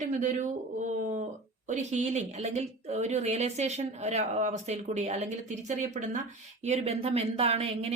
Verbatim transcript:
തീർച്ചയായിട്ടും ഇതൊരു ഒരു ഹീലിംഗ് അല്ലെങ്കിൽ ഒരു റിയലൈസേഷൻ ഒരു അവസ്ഥയിൽ കൂടി അല്ലെങ്കിൽ തിരിച്ചറിയപ്പെടുന്ന ഈ ഒരു ബന്ധം എന്താണ്, എങ്ങനെ